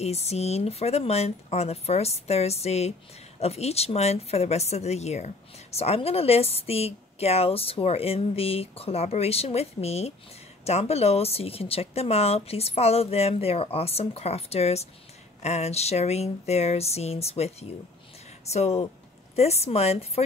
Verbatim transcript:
a zine for the month on the first Thursday of each month for the rest of the year. So I'm going to list the gals who are in the collaboration with me down below so you can check them out. Please follow them. They are awesome crafters and sharing their zines with you. So this month for